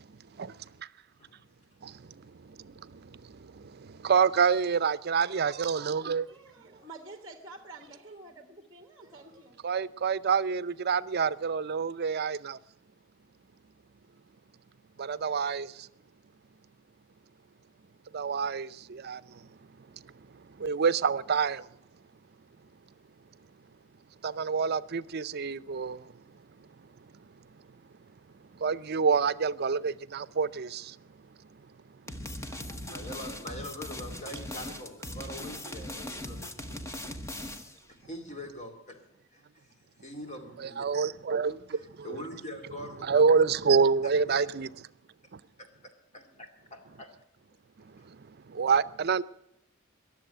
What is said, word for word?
Ko ka ra kira di ha kero lo ge. Ma je se cha pram ga kin wa da bu pin na thank you. Koi koi ta ge ru kira di har kero lo ge ai enough. But otherwise otherwise yeah we waste our time. Taman wala fifty si ko ko you wa ajal gol ge ci na forties. I always school why I did. Why and